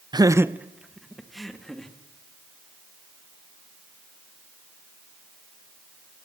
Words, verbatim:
(no speech)